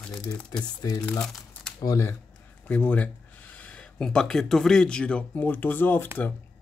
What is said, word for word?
Maledette stella. Olè. Qui pure un pacchetto frigido, molto soft.